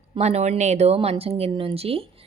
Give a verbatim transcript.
మనోడిని ఏదో మంచం కింద నుంచి